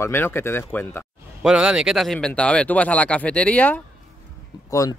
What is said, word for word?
al menos que te des cuenta. Bueno, Dani, ¿qué te has inventado? A ver, tú vas a la cafetería con